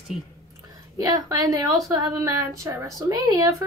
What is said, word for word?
T. Yeah, and they also have a match at WrestleMania for